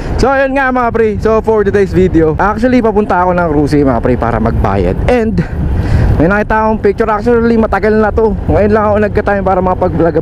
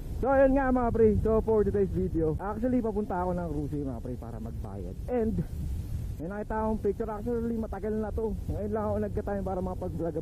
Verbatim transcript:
So ayun nga mga pre, so for today's video, actually papunta ako ng Rusi mga pre para magbayad. And may nakita akong picture, actually matagal na to. Ngayon lang ako nagka-time para makapag-vlog